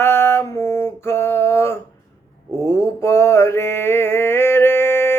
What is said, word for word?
મુખ ઉપરે રે